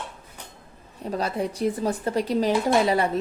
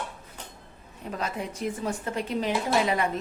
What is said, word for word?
हे बघा आता हे चीज मस्तपैकी मेल्ट व्हायला लागली.